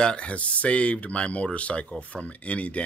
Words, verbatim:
That has saved my motorcycle from any damage.